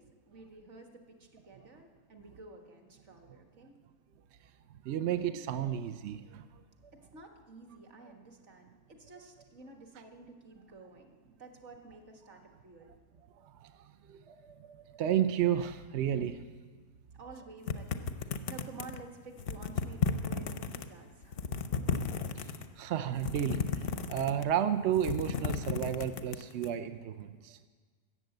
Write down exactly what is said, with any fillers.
We rehearse the pitch together and we go again stronger, okay? You make it sound easy. It's not easy, I understand. It's just, you know, deciding to keep going. That's what makes a startup real. Thank you, really. Always, buddy. Now, come on, let's fix launch meeting before anything starts. Deal. Uh, round two emotional survival plus U I improvements.